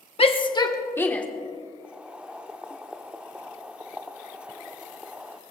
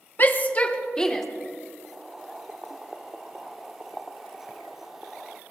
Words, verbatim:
Mister Penis.